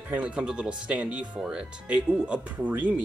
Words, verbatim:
Apparently it comes with a little standee for it. A, ooh, a premium.